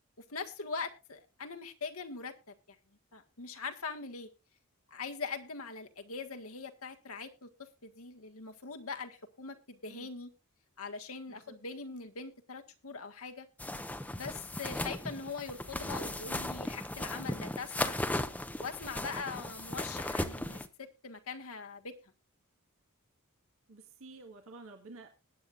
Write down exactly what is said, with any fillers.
وفي نفس الوقت أنا محتاجة المُرتّب يعني، فمش عارفة أعمل إيه، عايزة أقدّم على الأجازة اللي هي بتاعة رعاية الطفل دي، اللي المفروض بقى الحكومة إمم. بتدّيهاني علشان آخُد اهم. بالي من البنت تلات شهور أو حاجة، بس خايفة إن هو يرفضها ويقول لي حاجة العمل لا تسمح، وأسمع بقى موشّح عن السِت مكانها بيتها. بُصّي، هو طبعًا ربنا